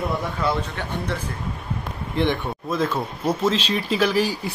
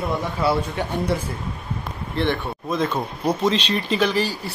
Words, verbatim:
दरवाज़ा खराब हो चुका है अंदर से। ये देखो, वो देखो, वो पूरी शीट निकल गई।